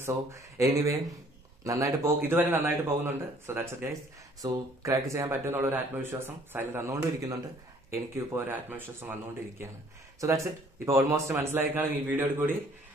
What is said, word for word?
So anyway നന്നായിട്ട് പോകും, ഇതുവരെ നന്നായിട്ട് പോകുന്നുണ്ട്. So that's it guys. So crack ചെയ്യാൻ പറ്റുമെന്നുള്ള ഒരു ആത്മവിശ്വാസം സൈലന്റ് തന്നുകൊണ്ടിരിക്കുന്നുണ്ട്. എനിക്കും ഇപ്പോൾ ഒരു ആത്മവിശ്വാസം വന്നുകൊണ്ടിരിക്കുകയാണ്. So that's it. ഇപ്പോൾ ഓൾമോസ്റ്റ് മനസ്സിലായിക്കാണ് ഈ വീഡിയോയിൽ കൂടി.